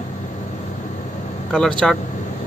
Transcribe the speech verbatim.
colour chart